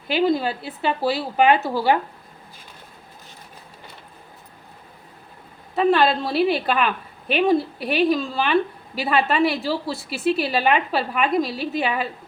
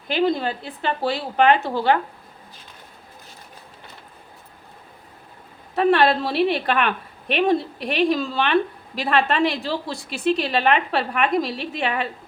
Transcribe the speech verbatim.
हे मुनिवर, इसका कोई उपाय तो होगा। तब नारद मुनि ने कहा, हे मुनि हे हिमवान, विधाता ने जो कुछ किसी के ललाट पर भाग्य में लिख दिया है